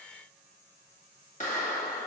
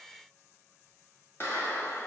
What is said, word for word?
(no speech)